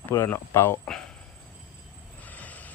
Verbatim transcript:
Pura nak pauk.